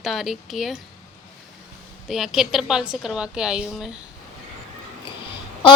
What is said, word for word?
तारीख की है। तो यहाँ खेत्रपाल से करवा के आई हूँ मैं। और